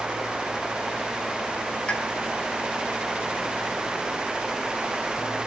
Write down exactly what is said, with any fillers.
(no speech)